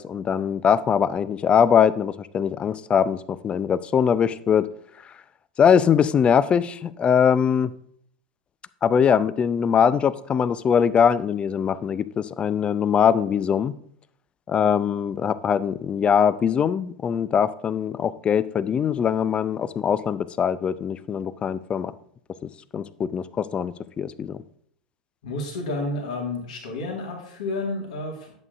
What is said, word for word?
Und dann darf man aber eigentlich nicht arbeiten, da muss man ständig Angst haben, dass man von der Immigration erwischt wird. Das ist alles ein bisschen nervig. Ähm, aber ja, mit den Nomadenjobs kann man das sogar legal in Indonesien machen. Da gibt es ein Nomadenvisum. Ähm, da hat man halt ein Jahr Visum und darf dann auch Geld verdienen, solange man aus dem Ausland bezahlt wird und nicht von einer lokalen Firma. Das ist ganz gut und das kostet auch nicht so viel, das Visum. Musst du dann ähm, Steuern abführen äh,